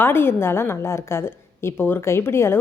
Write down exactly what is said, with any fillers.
ஆடி இருந்தாலும் நல்லா இருக்காது. இப்போ ஒரு கைப்பிடி அளவு